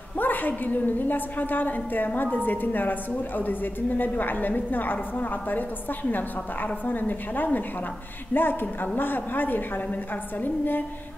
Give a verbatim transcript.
ما راح يقولون لله سبحانه وتعالى انت ما دزيت لنا رسول او دزيت لنا نبي وعلمتنا وعرفونا على الطريق الصح من الخطا، عرفونا من الحلال من الحرام، لكن الله بهذه الحاله من ارسل لنا